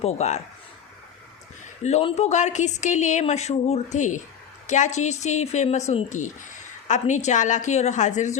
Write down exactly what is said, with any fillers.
पोगार। Loan पोगार किसके लिए मशहूर थे? क्या चीज़ थी फेमस उनकी? अपनी चालाकी और हाजिर